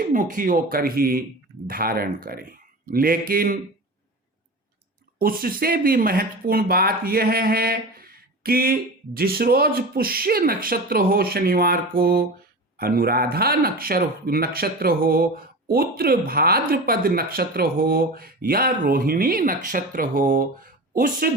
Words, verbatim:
मुखी होकर ही धारण करें। लेकिन उससे भी महत्वपूर्ण बात यह है कि जिस रोज पुष्य नक्षत्र हो, शनिवार को, अनुराधा नक्षत्र नक्षत्र हो, उत्तर भाद्रपद नक्षत्र हो या रोहिणी नक्षत्र हो, उस